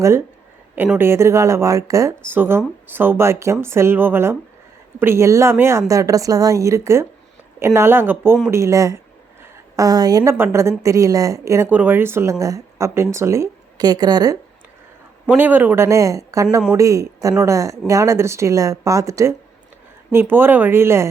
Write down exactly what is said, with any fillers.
என்னுடைய எதிர்கால வாழ்க்கை, சுகம், சௌபாக்கியம், செல்வ வளம் இப்படி எல்லாமே அந்த அட்ரஸில் தான் இருக்குது. என்னால் அங்கே போக முடியல, என்ன பண்ணுறதுன்னு தெரியல, எனக்கு ஒரு வழி சொல்லுங்கள் அப்படின்னு சொல்லி கேட்குறாரு. முனிவர் உடனே கண்ணை மூடி தன்னோட ஞான திருஷ்டியில் பார்த்துட்டு, நீ போகிற வழியில்